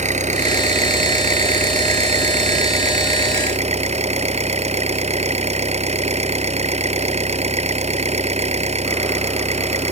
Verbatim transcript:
(no speech)